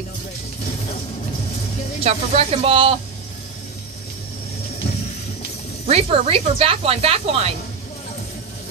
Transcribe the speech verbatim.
Watch out for Wrecking Ball. Reaper, Reaper, backline, backline.